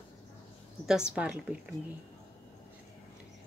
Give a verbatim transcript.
दस बार लपेटूंगी।